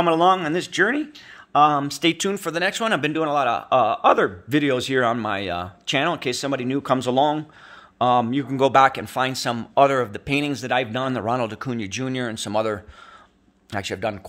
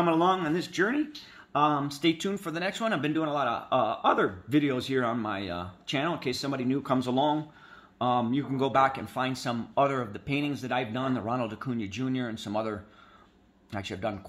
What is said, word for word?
coming along on this journey. Um, stay tuned for the next one. I've been doing a lot of uh, other videos here on my uh, channel in case somebody new comes along. Um, you can go back and find some other of the paintings that I've done, the Ronald Acuna Junior and some other, actually I've done